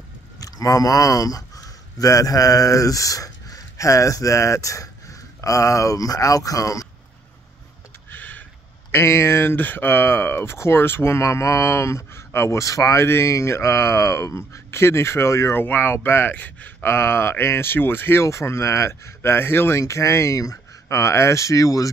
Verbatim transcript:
my mom that has has that um, outcome. And uh, of course, when my mom uh, was fighting um, kidney failure a while back, uh, and she was healed from that, that healing came uh, as she was